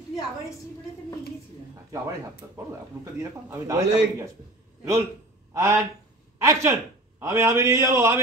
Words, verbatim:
তুই আবার এসেছিস বলে তো নিয়ে গিয়েছিলাম তুই আবারই হাতটা করো লুকটা দিয়ে রাখো আমি দাঁড়িয়ে আসবে রোল অ্যান্ড অ্যাকশন আমি আমি নিয়ে যাবো আমি